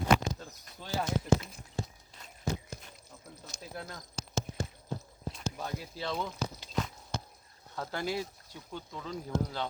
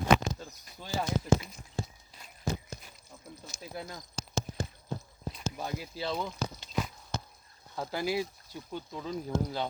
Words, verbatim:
तर सोय आहे तशी. आपण प्रत्येकानं बागेत यावं, हाताने चिकू तोडून घेऊन जावं.